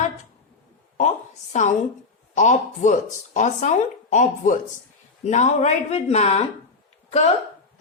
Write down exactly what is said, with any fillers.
or sound upwards or sound upwards. Now write with ma'am. K